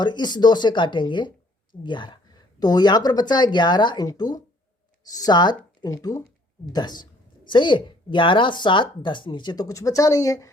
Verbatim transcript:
और इस दो से काटेंगे ग्यारह। तो यहाँ पर बचा है ग्यारह इंटू सात इंटू दस। सही है, ग्यारह सात दस, नीचे तो कुछ बचा नहीं है।